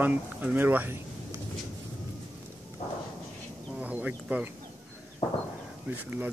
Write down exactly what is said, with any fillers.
المروحي. الله أكبر. بسم الله.